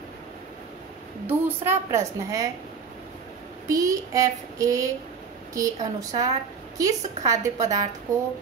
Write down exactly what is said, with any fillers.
दूसरा प्रश्न है, पी एफ ए के अनुसार किस खाद्य पदार्थ को